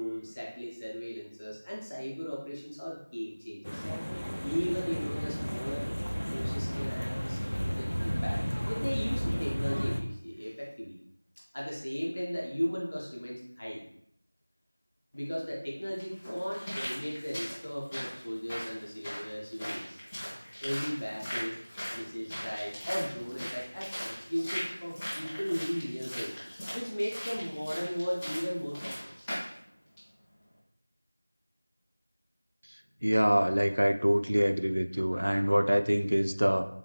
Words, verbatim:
drones, satellite surveillances, and cyber operations are game changers. Even you know the smaller users can have a significant impact if they use the technology effici- effectively. At the same time, the human cost remains high because the technology can't eliminate the risk of like, soldiers and the civilians, civilians. Every battle, missile strike, or drone attack has consequences for people living nearby, which makes the modern war even more complex. Yeah, like I totally agree with you. And what I think is the